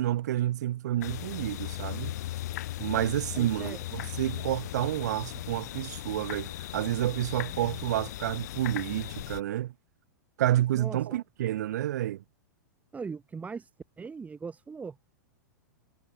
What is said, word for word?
Não, porque a gente sempre foi muito unido, sabe? Mas assim, Pois mano, é. você cortar um laço com uma pessoa, velho. Às vezes a pessoa corta o laço por causa de política, né? Por causa de coisa tão Nossa. pequena, né, velho? Não, e o que mais tem, é igual você falou.